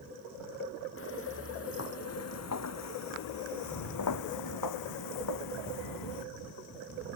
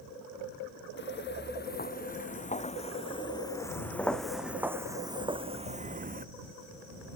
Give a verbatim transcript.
(no speech)